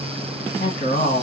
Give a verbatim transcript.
After all,